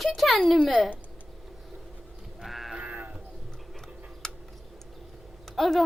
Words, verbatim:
ki kendimi. Aga